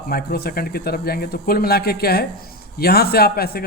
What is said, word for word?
Micro second की तरफ जाएंगे। तो कुल मिला के क्या है, यहाँ से आप ऐसे